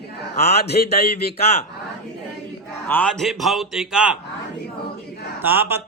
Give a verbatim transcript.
ఆధిదైవిక adhibhautika తాపత్రయ